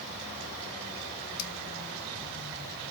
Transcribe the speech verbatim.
(no speech)